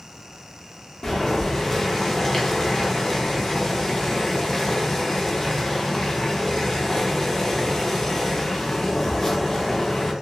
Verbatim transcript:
(no speech)